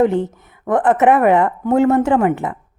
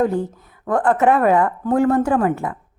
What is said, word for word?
व अकरा वेळा मूलमंत्र म्हटला.